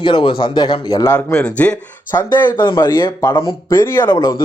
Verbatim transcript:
ஒரு சந்தேகம் எல்லாருக்குமே இருந்துச்சு. சந்தேகத்தது மாதிரியே படமும் பெரிய அளவில் வந்து